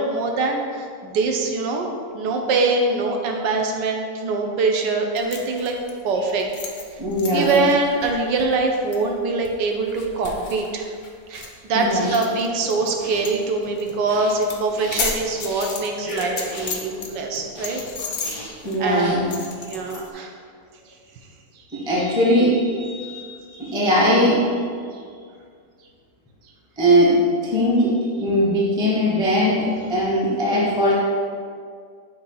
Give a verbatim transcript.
more than this, you know, no pain, no embarrassment, no pressure, everything like perfect. Yeah. Even a real life won't be like able to compete. That's uh, Yeah. been so scary to me because imperfection is what makes life meaningless, right? And Yeah. yeah, Actually, A I uh, think mm, became a brand um, ad for